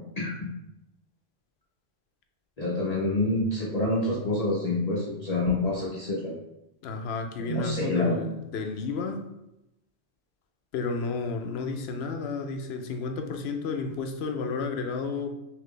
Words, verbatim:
Ya también se cobran otras cosas de impuestos, o sea, no pasa aquí cerca. Ajá, aquí No viene algo sé, la verdad. de, del IVA, pero no, no dice nada. Dice el cincuenta por ciento del impuesto del valor agregado